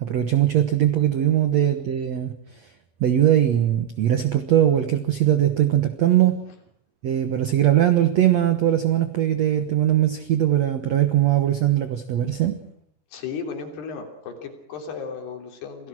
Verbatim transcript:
Aproveché mucho este tiempo que tuvimos de, de- de ayuda y, y gracias por todo. Cualquier cosita te estoy contactando eh, para seguir hablando del tema. Todas las semanas puede que te, te mande un mensajito para, para ver cómo va evolucionando la cosa, ¿te parece? Sí, pues ni un problema. Cualquier cosa, evolución